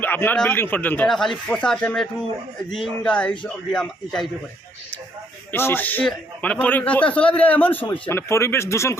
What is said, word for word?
আপনার বিল্ডিং পর্যন্ত এরা খালি পোষা টমেটো জিঙ্গা এইসব দিয়ে এই টাইপে করে মানে রাস্তা চলাফেরা এমন সমস্যা মানে পরিবেশ দূষণ